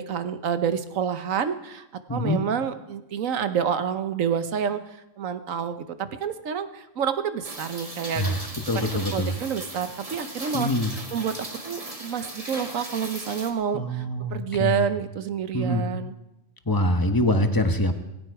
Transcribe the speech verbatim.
Kan eee, dari sekolahan atau Mhm. memang intinya ada orang dewasa yang memantau gitu. Tapi kan sekarang umur aku udah besar nih kayak Betul bukan betul ikut betul. projeknya udah besar, tapi akhirnya malah Mhm. membuat aku tuh cemas gitu loh Kak, kalau misalnya mau Oh, oke. bepergian gitu Mhm. sendirian. Wah, ini wajar sih ap